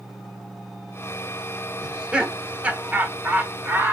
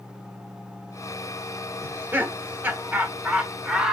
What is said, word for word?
(no speech)